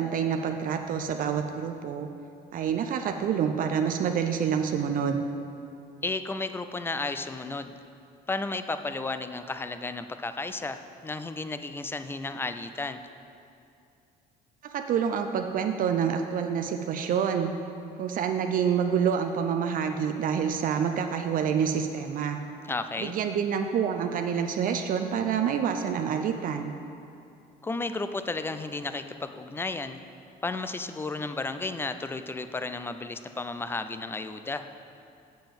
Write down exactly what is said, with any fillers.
pantay na pagtrato sa bawat grupo ay nakakatulong para mas madali silang sumunod. Eh kung may grupo na ayos sumunod, paano maipapaliwanag ang kahalagan ng pagkakaisa nang hindi nagiging sanhi ng alitan? Nakakatulong ang pagkwento ng aktwal na sitwasyon kung saan naging magulo ang pamamahagi dahil sa magkakahiwalay na sistema. Okay. Bigyan din ng puwang ang kanilang suhestyon para maiwasan ang alitan. Kung may grupo talagang hindi nakikipag-ugnayan, paano masisiguro ng barangay na tuloy-tuloy pa rin ang mabilis na pamamahagi ng ayuda?